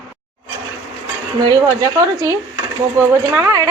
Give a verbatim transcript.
ମିଳି ଭଜା କରୁଛି। ମୋ ପୁଅ କହୁଛି ମାମା ଏଇଟା